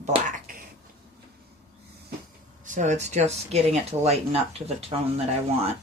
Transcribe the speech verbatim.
black. So it's just getting it to lighten up to the tone that I want.